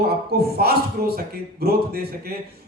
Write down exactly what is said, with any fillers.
आपको fast grow सके growth दे सके